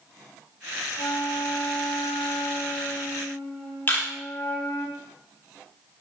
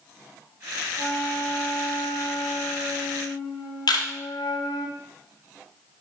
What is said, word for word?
(no speech)